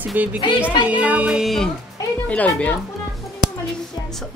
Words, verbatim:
Si Baby Casey. Hello, Ben.